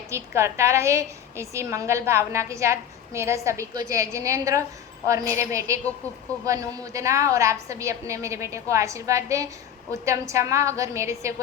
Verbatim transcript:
बातचीत करता रहे, इसी मंगल भावना के साथ मेरा सभी को जय जिनेंद्र। और मेरे बेटे को खूब खूब अनुमोदना और आप सभी अपने मेरे बेटे को आशीर्वाद दें। उत्तम क्षमा, अगर मेरे से